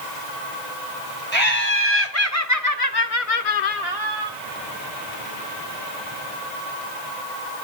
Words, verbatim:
(no speech)